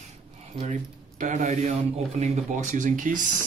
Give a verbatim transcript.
Very bad idea on opening the box using keys.